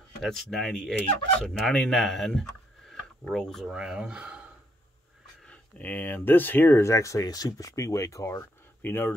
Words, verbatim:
That's ninety-eight. So ninety-nine rolls around. And this here is actually a super speedway car. If you notice,